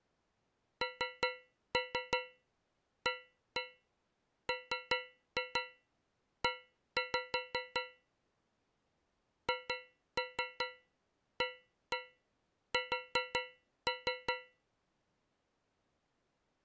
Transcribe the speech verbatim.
(no speech)